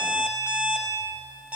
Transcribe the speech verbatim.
(no speech)